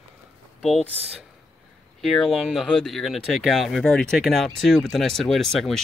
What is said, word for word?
bolts here along the hood that you're going to take out. We've already taken out two, but then I said, wait a second, we